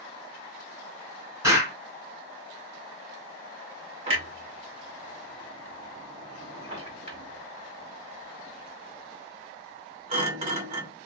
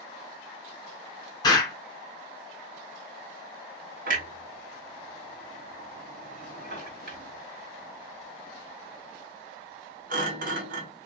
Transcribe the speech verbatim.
(no speech)